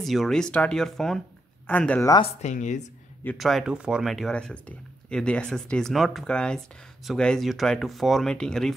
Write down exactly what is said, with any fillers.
you restart your phone, and the last thing is you try to format your S S D. If the S S D is not organized, so guys, you try to formatting